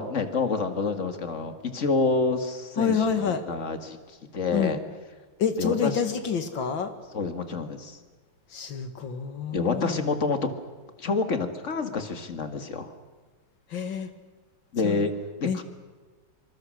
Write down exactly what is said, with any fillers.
ね、ともこさんご存知と思うんですけど、イチロー選手がいた時期で、え、ちょうどいた時期ですか？そうです、もちろんです。すごい。で、私もともと兵庫県の宝塚出身なんですよ。へえ。で、で、